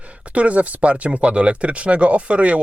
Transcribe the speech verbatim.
który ze wsparciem układu elektrycznego oferuje